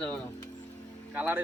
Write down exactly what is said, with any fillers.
কালারে